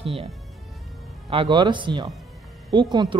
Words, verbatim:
Agora sim, ó. O controle